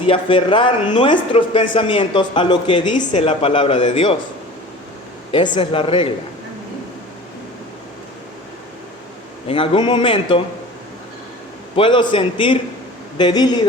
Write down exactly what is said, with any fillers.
y aferrar nuestros pensamientos a lo que dice la palabra de Dios. Esa es la regla. En algún momento puedo sentir debilidad